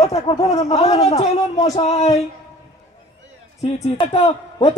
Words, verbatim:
চলুন মশাই